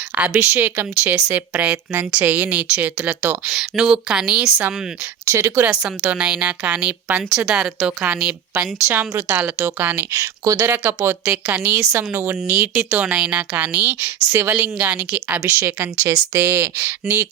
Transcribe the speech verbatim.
అభిషేకం చేసే ప్రయత్నం చేయి నీ చేతులతో. నువ్వు కనీసం చెరుకు రసంతోనైనా కానీ, పంచదారతో కానీ, పంచామృతాలతో కానీ, కుదరకపోతే కనీసం నువ్వు నీటితోనైనా కానీ శివలింగానికి అభిషేకం చేస్తే నీ